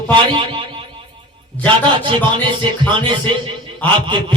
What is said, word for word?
सुपारी ज्यादा चिबाने से, खाने से आपके